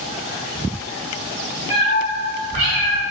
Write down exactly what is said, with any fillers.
(no speech)